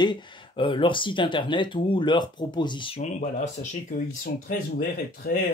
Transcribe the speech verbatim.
euh, leur site internet ou leurs propositions. Voilà, sachez qu'ils sont très ouverts et très